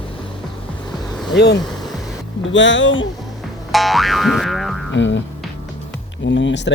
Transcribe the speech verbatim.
Ayun. Babaong. Uh, unang strike.